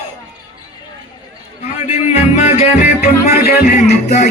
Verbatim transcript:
நாடின் நன்மகனே பொன்மகனே முத்தாய்